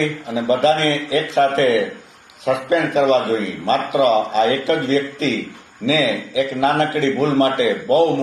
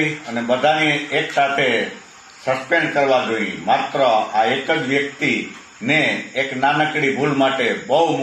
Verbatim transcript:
અને બધાને એક સાથે સસ્પેન્ડ કરવા જોઈએ. માત્ર આ એક જ વ્યક્તિને એક નાનકડી ભૂલ માટે બહુ